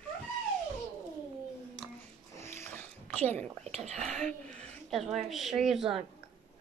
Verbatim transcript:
She hasn't grated. That's why she's like